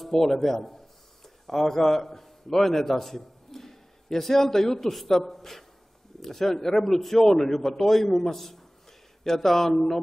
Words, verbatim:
poole peal. Aga loen edasi. Ja seal ta jutustab, see on, revolutsioon on juba toimumas ja ta on